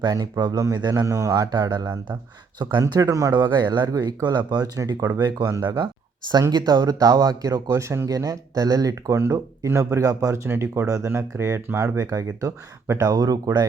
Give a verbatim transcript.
Panic problem ಇದೆ, ನಾನು ಆಟ ಆಡಲ್ಲ ಅಂತ. ಸೊ ಕನ್ಸಿಡರ್ ಮಾಡುವಾಗ ಎಲ್ಲರಿಗೂ ಈಕ್ವಲ್ ಅಪಾರ್ಚುನಿಟಿ ಕೊಡಬೇಕು ಅಂದಾಗ ಸಂಗೀತ ಅವರು ತಾವು ಹಾಕಿರೋ ಕ್ವಶನ್ಗೆ ತಲೆಯಲ್ಲಿ ಇಟ್ಕೊಂಡು ಇನ್ನೊಬ್ರಿಗೆ ಅಪಾರ್ಚುನಿಟಿ ಕೊಡೋದನ್ನು ಕ್ರಿಯೇಟ್ ಮಾಡಬೇಕಾಗಿತ್ತು. ಬಟ್ ಅವರು ಕೂಡ